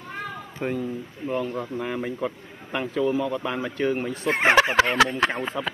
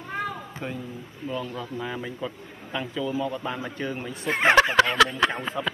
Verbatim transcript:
เคยลองรถนาmình còn tăng châu mò còn bàn mà trường mình xuất đạt còn mồm cào sắp